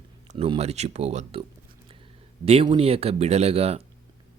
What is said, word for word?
నువ్వు మరిచిపోవద్దు. దేవుని యొక్క బిడలగా